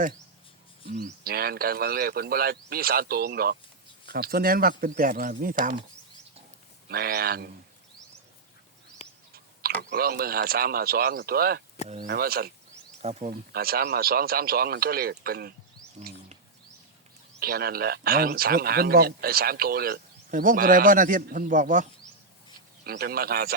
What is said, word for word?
อืมงานการบางเลยเพิ่นบ่หลายมีสามตัวดอกครับส่วนใหญ่มักเป็นแปดว่ามีสามแม่นลองเบิ่งหาสามหาสองตัวเออให้ว่าซั่นครับผมหาสามหาสองสามสองนั่นตัวเลขเป็นอืมแค่นั้นแหละหางสามหางไอ้สามตัวเลยเพิ่นวงตัวใดบ่อาทิตย์เพิ่นบอกบ่มันเป็นมาหา